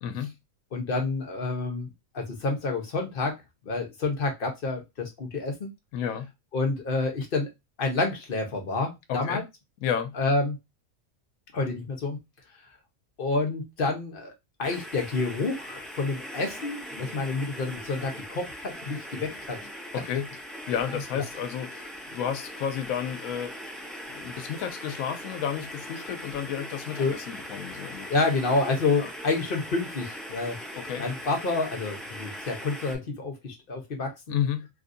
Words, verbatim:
Mhm. Und dann, ähm also Samstag auf Sonntag, weil Sonntag gab's ja das gute Essen Ja. und, äh, ich dann ein Langschläfer war Okay. damals, Ja. ähm, heute nicht mehr so. Und dann, äh, eigentlich der Geruch von dem Essen, was meine Mutter dann am Sonntag gekocht hat, mich geweckt hat. Okay. Ja, das Ja. heißt also, du hast quasi dann, äh, bis mittags geschlafen, gar nicht gefrühstückt und dann direkt das Äh, Mittagessen bekommen, so ungefähr. ja genau, also Ja. eigentlich schon pünktlich, weil Okay. mein Vater also, wir sind sehr konservativ aufgest aufgewachsen. Mhm.